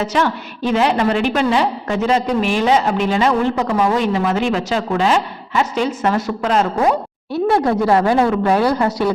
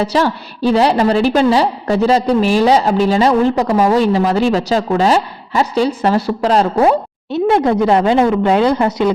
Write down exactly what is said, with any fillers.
ஆச்சா. இதை நம்ம ரெடி பண்ண கஜ்ராக்கு மேலே அப்படி இல்லைன்னா உள் பக்கமாவோ இந்த மாதிரி வச்சா கூட ஹேர் ஸ்டைல் செம சூப்பராக இருக்கும். இந்த கஜ்ராவை நான் ஒரு பிரைடல் ஹேர் ஸ்டைல்